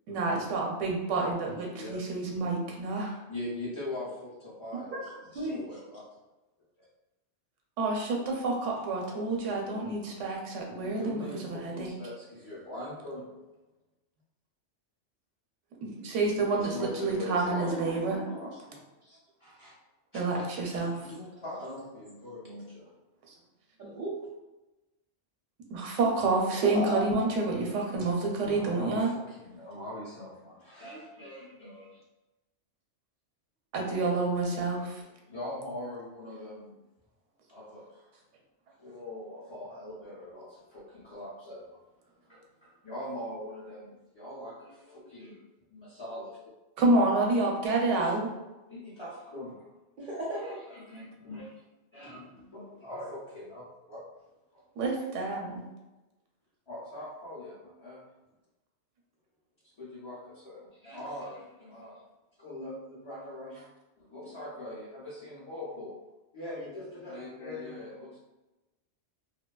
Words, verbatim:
Nah, it's got a big button that literally yeah. says mic, nah. You, you do have flutter buttons, there's so well that. Oh, shut the fuck up, bro. I told you I don't need specs. I wear them because of a headache. That's because you're blind, Colin. Says the one that's literally tanning his neighbour. Relax yourself. Oh, fuck off. Saying curry muncher, but you fucking love the curry, don't you? Allow yourself, man. I do allow myself. You're more one of them. I've a, oh, I thought an elevator was about to fucking collapse there, but you're more one of them. You're like a fucking masala. Come on, hurry up, get it out. Eat your daft cunt. Oh, fucking hell. What? Lift down. What's that, Polly? Uh, Squidgy Black or something? Oh, wow. Called the, the Bradder Rain. It looks like a, you ever seen a Whirlpool? Yeah, you just did it. Yeah, yeah, yeah, it looks